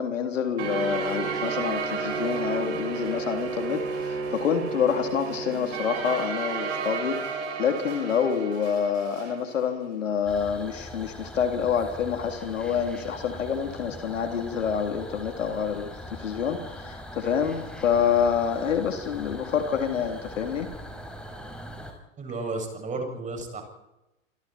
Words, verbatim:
لما ينزل آه، مثلا على التلفزيون او ينزل مثلا على الانترنت، فكنت بروح اسمعه في السينما الصراحة انا واصحابي. لكن لو آه، انا مثلا آه، مش مش مستعجل قوي على الفيلم وحاسس ان هو يعني مش احسن حاجة، ممكن استناه عادي ينزل على الانترنت او على التلفزيون. انت فاهم؟ فهي بس المفارقة هنا، انت فاهمني؟ حلو أوي يا اسطى. أنا برضه يا اسطى